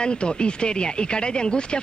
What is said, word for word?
Llanto, histeria y cara de angustia